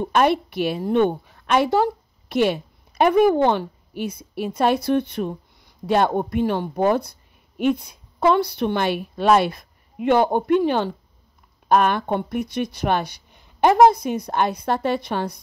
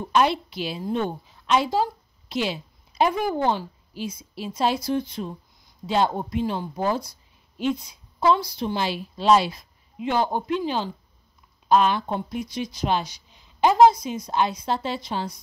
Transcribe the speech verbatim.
Do I care? No, I don't care. Everyone is entitled to their opinion, but it comes to my life. Your opinion are completely trash. Ever since I started trans